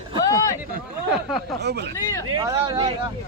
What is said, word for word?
ਓਏ ਓ ਬੱਲੇ ਆ ਜਾ ਜਾ